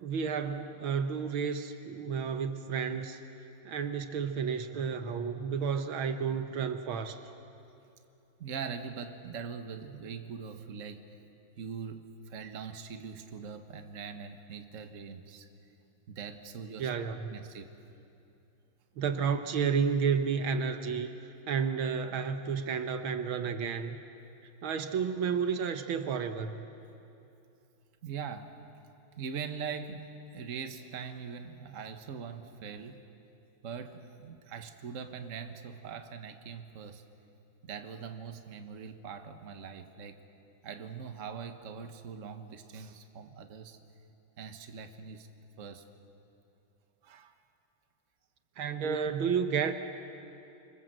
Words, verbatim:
We have uh, do race uh, with friends and still finish uh, how because I don't run fast. Yeah, Rajiv, but that was ve- very good of you. Like you fell down, still you stood up and ran and finished the race. That shows your Yeah, yeah. sportsmanship. The crowd cheering gave me energy, and uh, I have to stand up and run again. I still memories I stay forever. Yeah, even like race time, even I also once fell, but I stood up and ran so fast and I came first. That was the most memorable part of my life. Like I don't know how I covered so long distance from others and still I finished first. And uh, do you get